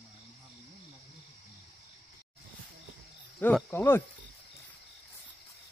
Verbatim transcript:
Được, con ơi.